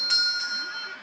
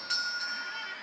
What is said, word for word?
(no speech)